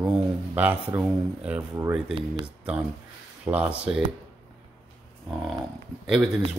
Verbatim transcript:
room, bathroom, everything is done. Closet, um, everything is